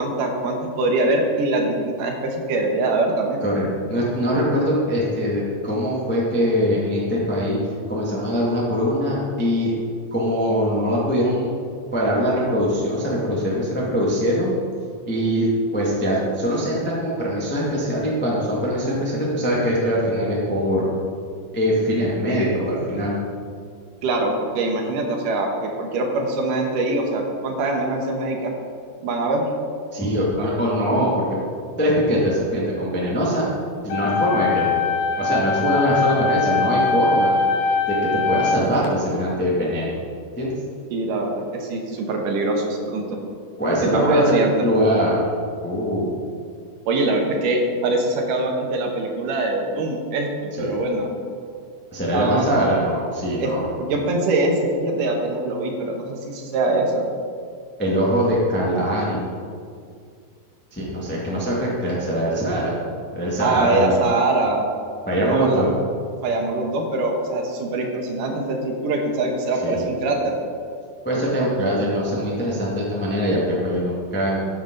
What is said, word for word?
cuántas, cuántas podría haber y la cantidad de especies que debería de haber también. Correcto. No, no recuerdo este, cómo fue que en este país comenzaron a dar una por una y como no la pudieron parar la reproducción, se reproducieron, se reproducieron y pues ya solo se entra con permisos especiales y cuando son permisos especiales tú sabes que esto al final es por eh, fines médicos al final. Claro, que imagínate, o sea, que cualquier persona entre ahí, o sea, ¿cuántas emergencias médicas van a haber? Sí, o, o no, porque tres piquetes de serpiente con venenosa, no hay forma de que, o sea, no es una sola emergencia, no hay forma de que te puedas salvar de semejante veneno, ¿entiendes? Y la verdad que sí, súper peligroso ese punto. ¿Cuál es el lugar? lugar? Uh. Oye, la verdad que parece sacado de la película de Doom, eh, pero bueno. ¿Será la más sagrada? Sí, no. Yo pensé ese, fíjate, apenas lo vi, pero no sé si sea eso. El ojo de Kalahari. Sí, no sé, que no sé qué será el Sahara. El Sahara. Ah, el Sahara. Fallamos los dos. Fallamos los dos, pero, o sea, es súper impresionante esta estructura, quién sabe que será, sí. Parece un cráter. Puede ser que es un cráter, no sé, muy interesante de esta manera, ya que pues nunca